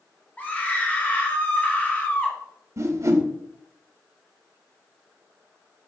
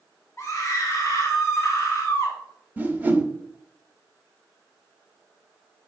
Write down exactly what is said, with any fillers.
(no speech)